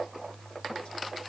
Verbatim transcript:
(no speech)